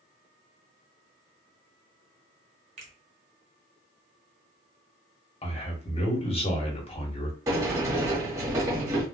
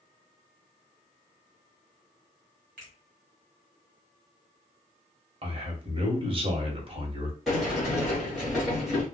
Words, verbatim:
I have no design upon your